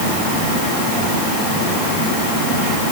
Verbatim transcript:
(no speech)